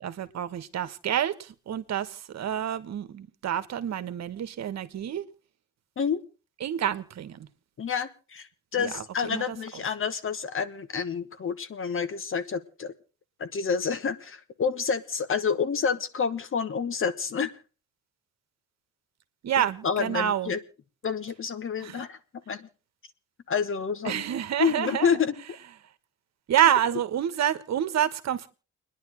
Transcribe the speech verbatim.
Dafür brauche ich das Geld und das ähm, darf dann meine männliche Energie Mhm. in Gang bringen. Ja, Wie das auch immer erinnert das mich an das, was ein, ein Coach von mir mal gesagt hat. Dieses Umsatz, also Umsatz kommt von Umsätzen. Ja, Aber wenn genau. ich, wenn ich Person gewesen wäre. Also, so. Ja, also Umsatz, Umsatz kommt